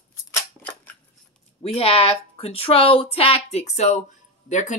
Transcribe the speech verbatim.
We have control tactics. So they're